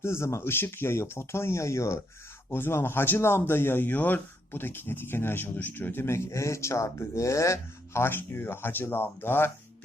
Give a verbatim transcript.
yaptığı zaman ışık yayıyor, foton yayıyor. O zaman hacı lambda yayıyor. Bu da kinetik enerji oluşturuyor. Demek E çarpı V H diyor hacı lambda